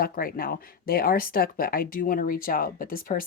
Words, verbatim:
stuck right now. They are stuck, but I do want to reach out. But this person